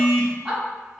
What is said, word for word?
(no speech)